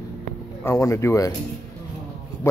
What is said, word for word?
I want to do a